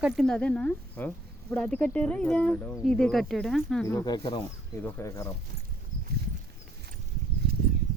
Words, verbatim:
కట్టింది అదేనా? ఇప్పుడు అది కట్టారా? ఇదే ఇదే కట్టాడా? ఇది ఒక ఎకరం, ఇది ఒక ఎకరం.